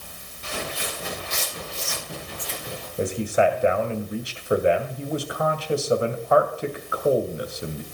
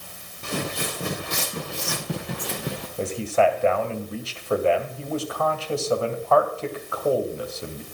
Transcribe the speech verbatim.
As he sat down and reached for them, he was conscious of an arctic coldness in the